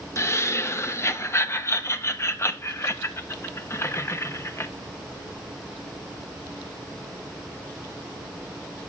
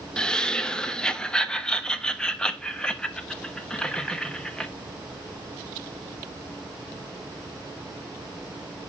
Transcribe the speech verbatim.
(no speech)